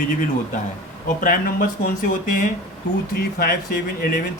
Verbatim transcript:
Eligible होता है। और प्राइम नंबर्स कौन से होते हैं? To, three, five, seven, eleven,